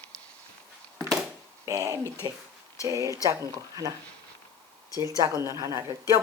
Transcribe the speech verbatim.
맨 밑에 제일 작은 거 하나, 제일 작은 눈 하나를 띄워